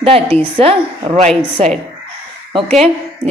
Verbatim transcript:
that is the right side. Okay.